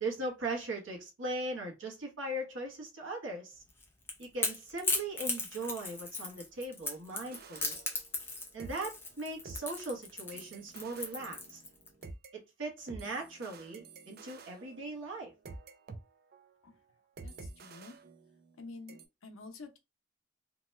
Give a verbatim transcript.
There's no pressure to explain or justify your choices to others. You can simply enjoy what's on the table mindfully. And that makes social situations more relaxed. It fits naturally into everyday life. That's true. I mean, I'm also